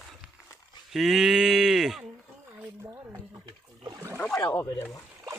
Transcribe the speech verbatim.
พี่เอาไปเอาออกไปเดี๋ยว